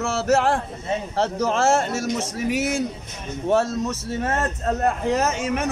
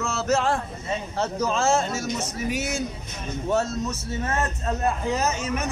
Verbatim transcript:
الرابعة الدعاء للمسلمين والمسلمات الأحياء من